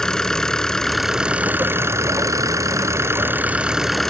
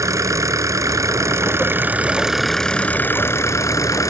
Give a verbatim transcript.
(no speech)